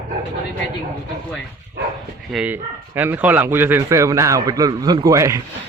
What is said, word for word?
ตัวนี้แท้จริงคือต้นกล้วยโอเคงั้นข้อหลังกูจะเซ็นเซอร์มันหน้าเอาเป็นต้นกล้วย